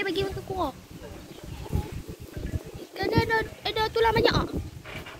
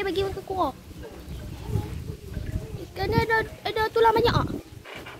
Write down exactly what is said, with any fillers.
Bagi untuk kurang. Ikan ni ada ada tulang banyak ah.